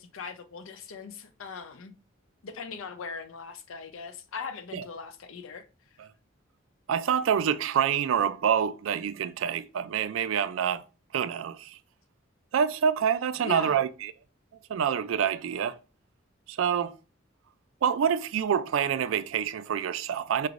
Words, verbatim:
drivable distance, um, depending on where in Alaska, I guess. I haven't been yeah. to Alaska either. I thought there was a train or a boat that you could take, but maybe, maybe I'm not. Who knows? That's okay. That's another yeah. idea. That's another good idea. So, well, what if you were planning a vacation for yourself? I know